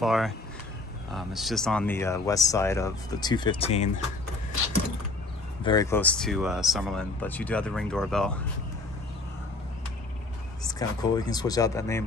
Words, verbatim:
far. Um, it's just on the uh, west side of the two fifteen, very close to uh, Summerlin, but you do have the Ring doorbell. It's kind of cool. You can switch out that name.